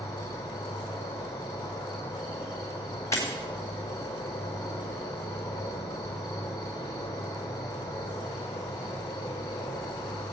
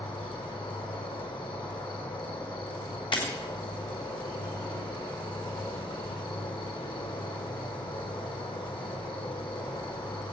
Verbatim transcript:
(no speech)